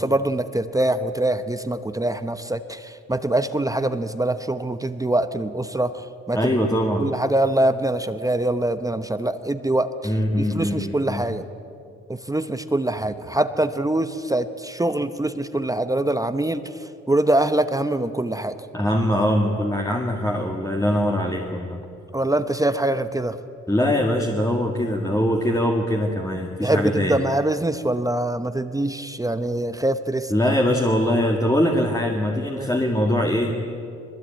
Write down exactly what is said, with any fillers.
بس برضو انك ترتاح وتريح جسمك وتريح نفسك، ما تبقاش كل حاجه بالنسبه لك شغل، وتدي وقت للاسره. ما تبقى ايوه كل طبعا. حاجه يلا يا ابني انا شغال، يلا يا ابني انا مش شغال. لا، ادي وقت. الفلوس مش كل امم حاجه. الفلوس مش كل حاجه، حتى الفلوس ساعه الشغل الفلوس مش كل حاجه. رضا العميل ورضا اهلك اهم من كل حاجه. اهم اه من كل حاجه، عندك حق والله، لا ينور عليك والله. ولا انت شايف حاجه غير كده؟ لا يا باشا، ده هو كده، ده هو كده وابو كده كمان، مفيش تحب حاجه تبدا معاه تاني. بيزنس ولا ما تديش يعني خايف لا تريسك؟ يا باشا والله، طب اقول لك الحاجه، ما تيجي نخلي الموضوع ايه،